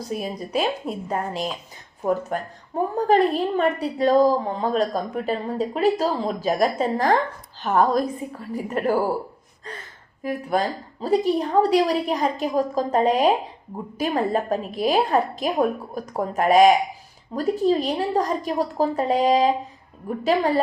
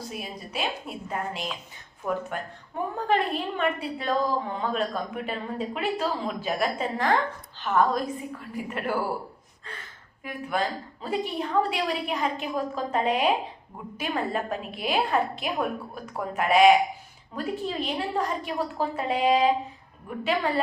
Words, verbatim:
ಸೊಸೆಯನ ಜೊತೆ ಇದ್ದಾನೆ. Fourth one, ಮೊಮ್ಮಗಳು ಏನು ಮಾಡ್ತಿದ್ಲೋ? ಮೊಮ್ಮಗಳು ಕಂಪ್ಯೂಟರ್ ಮುಂದೆ ಕುಳಿತು ಮೂರು ಜಗತ್ತನ್ನು ಆವಹಿಸಿಕೊಂಡಿದ್ದಳು. ಫಿಫ್ತ್ ಒನ್, ಮುದುಕಿ ಯಾವ ದೇವರಿಗೆ ಹರಕೆ ಹೊತ್ಕೊತಾಳೆ? ಗುಟ್ಟಿ ಮಲ್ಲಪ್ಪನಿಗೆ ಹರಕೆ ಹೊಲ್ ಹೊತ್ಕೊತಾಳೆ. ಮುದುಕಿಯು ಏನೆಂದು ಹರಕೆ ಹೊತ್ಕೊತಾಳೆ? ಗುಡ್ಡೆ ಮಲ್ಲ